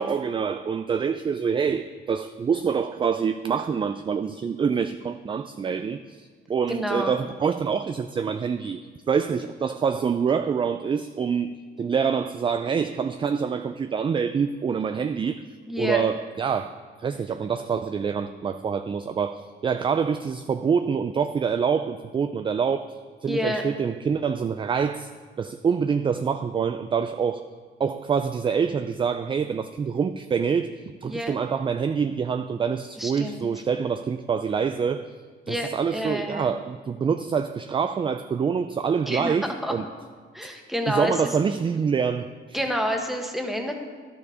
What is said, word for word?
original. Und da denke ich mir so, hey, das muss man doch quasi machen manchmal, um sich in irgendwelche Konten anzumelden. Und genau. äh, dafür brauche ich dann auch essentiell mein Handy. Ich weiß nicht, ob das quasi so ein Workaround ist, um dem Lehrer dann zu sagen, hey, ich kann mich gar nicht an meinen Computer anmelden ohne mein Handy. Yeah. Oder ja, ich weiß nicht, ob man das quasi den Lehrern mal vorhalten muss. Aber ja, gerade durch dieses Verboten und doch wieder erlaubt und verboten und erlaubt, finde yeah. ich, entsteht den Kindern so ein Reiz, dass sie unbedingt das machen wollen und dadurch auch, auch quasi diese Eltern, die sagen, hey, wenn das Kind rumquengelt, drücke yeah. ich dem einfach mein Handy in die Hand und dann ist es ruhig, so stellt man das Kind quasi leise. Das yeah, ist alles yeah, so, ja, du benutzt es als Bestrafung, als Belohnung zu allem gleich. Genau. Und genau, wie soll man das dann nicht lieben lernen? Genau, es ist im Endeffekt